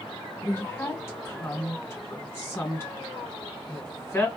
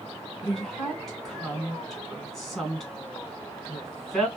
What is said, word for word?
We had come to some that felt